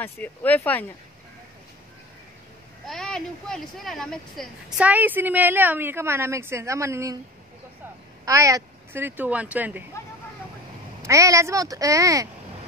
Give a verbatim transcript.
Wewe fanya. Eh, ni ukweli sio na make sense. Sasa hii si nimeelewa mimi kama ana make sense ama ni nini? Iko sawa. Haya three two one twende. Eh, lazima eh